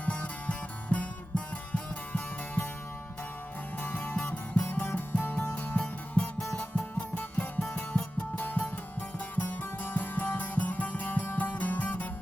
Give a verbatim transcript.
(no speech)